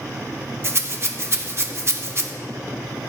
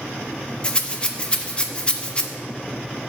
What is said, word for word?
(no speech)